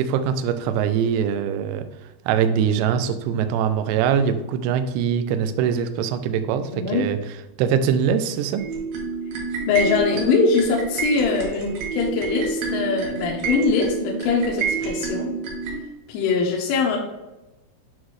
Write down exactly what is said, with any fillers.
Des fois, quand tu vas travailler euh, avec des gens, surtout, mettons, à Montréal, il y a beaucoup de gens qui connaissent pas les expressions québécoises. Fait que, Oui. t'as fait une liste, c'est ça? Ben, j'en ai, oui, j'ai sorti euh, une- quelques listes, euh, ben, une liste de quelques expressions. Puis euh, je sais en,